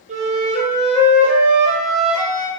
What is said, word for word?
(no speech)